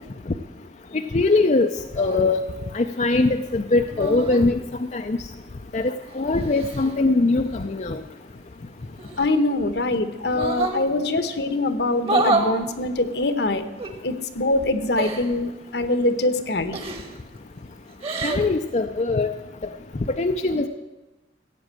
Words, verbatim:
It really is. Uh, I find it's a bit overwhelming sometimes. There is always something new coming out. I know, right? Uh, I was just reading about the advancement in A I. It's both exciting and a little scary. Scary is the word. The potential is